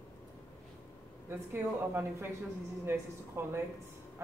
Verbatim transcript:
The scale of an infectious disease nurse is to collect